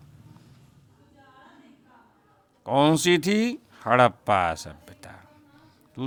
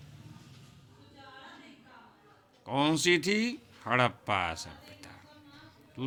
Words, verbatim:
कौन सी थी? हड़प्पा सभ्यता।